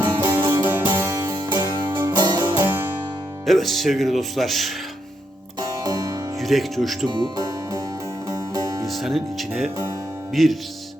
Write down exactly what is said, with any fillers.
Evet sevgili dostlar, yürek coştu bu. İnsanın içine bir